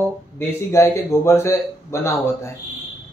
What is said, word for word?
देसी गाय के गोबर से बना होता है।